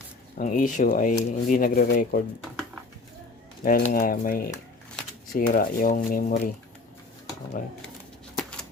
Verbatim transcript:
ang issue ay hindi nagre-record dahil nga may sira yung memory. Okay.